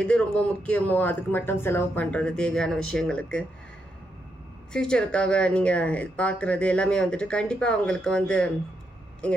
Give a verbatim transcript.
எது ரொம்ப முக்கியமோ அதுக்கு மட்டும் செலவு பண்ணுறது தேவையான விஷயங்களுக்கு. ஃப்யூச்சருக்காக நீங்கள் பார்க்குறது எல்லாமே வந்துட்டு கண்டிப்பாக அவங்களுக்கு வந்து